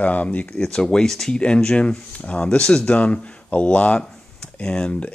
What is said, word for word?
Um, it's a waste heat engine. Um, this is done a lot, and